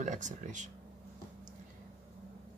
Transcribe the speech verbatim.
acceleration.